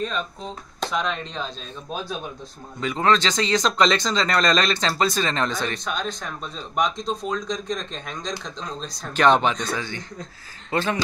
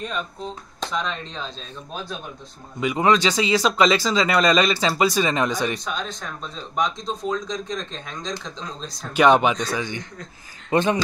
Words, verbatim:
ये आपको सारा आइडिया आ जाएगा। बहुत जबरदस्त माल, बिल्कुल। मतलब जैसे ये सब कलेक्शन रहने वाले, अलग अलग सैंपल से रहने वाले सर, सारे सैंपल। बाकी तो फोल्ड करके रखे, हैंगर खत्म हो गए। क्या बात है सर जी।